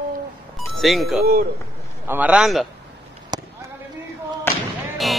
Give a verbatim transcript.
Cinco. Amarrando.